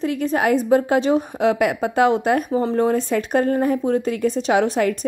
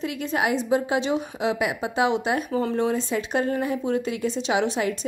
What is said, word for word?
तरीके से आइसबर्ग का जो पत्ता होता है वो हम लोगों ने सेट कर लेना है पूरे तरीके से चारों साइड से।